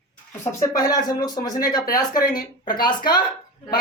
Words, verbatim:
तो सबसे पहले आज हम लोग समझने का प्रयास करेंगे प्रकाश का